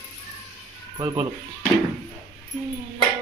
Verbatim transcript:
போதும் போதும்